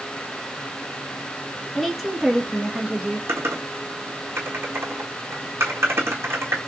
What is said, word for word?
In eighteen thirty-three, a hundred years